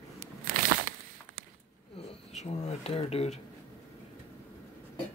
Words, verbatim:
This one right there, dude.